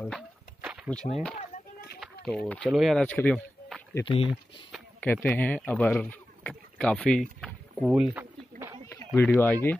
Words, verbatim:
कुछ नहीं। तो चलो यार आज के लिए इतनी कहते हैं, अब काफ़ी कूल वीडियो आएगी।